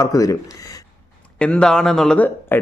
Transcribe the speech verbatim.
Mark തരും. എന്താണെന്നുള്ളത്